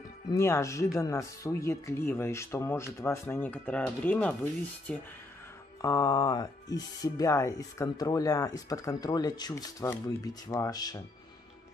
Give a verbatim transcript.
неожиданно суетливой, что может вас на некоторое время вывести а, из себя, из контроля, из-под контроля чувства выбить ваши.